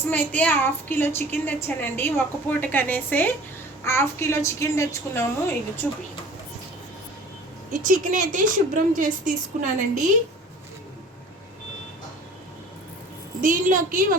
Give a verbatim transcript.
అయితే half kilo chicken తెచ్చానండి. ఒక పూటకి అనేసి హాఫ్ కిలో చికెన్ తెచ్చుకున్నాము. ఇది చూపి, ఈ చికెన్ అయితే శుభ్రం చేసి తీసుకున్నానండి. దీనిలోకి